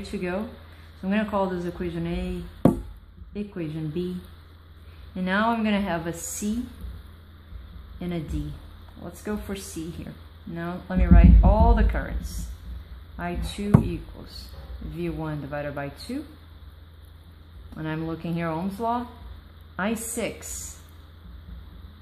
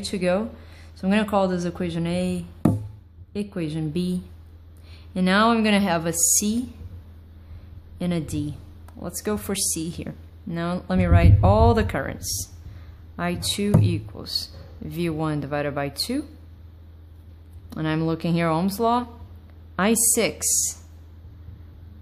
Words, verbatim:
to go. So I'm going to call this equation A, equation B, and now I'm going to have a C and a D. Let's go for C here. Now let me write all the currents. I two equals V one divided by two, and I'm looking here Ohm's law, I six